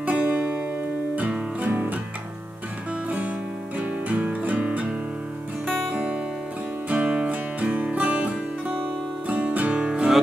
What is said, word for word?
(no speech)